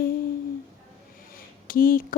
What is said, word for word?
কি